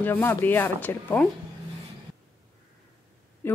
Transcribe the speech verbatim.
கொஞ்சமாக அப்படியே அரைச்சிருப்போம்.